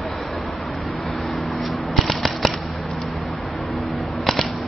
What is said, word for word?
(no speech)